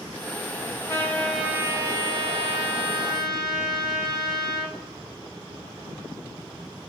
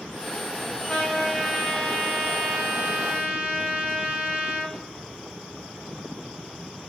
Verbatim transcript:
(no speech)